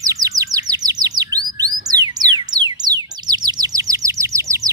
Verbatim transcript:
(no speech)